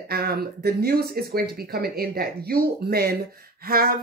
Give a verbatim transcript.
Um, the news is going to be coming in that you men have